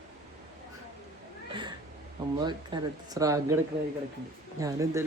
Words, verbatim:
അമ്മ കരത്ത് സ്രാങ്ക് കിടക്കണ കിടക്കുന്നുണ്ട്. ഞാനെന്തായാലും